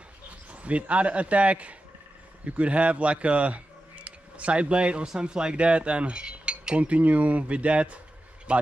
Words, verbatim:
With other attack, you could have like a side blade or something like that and continue with that.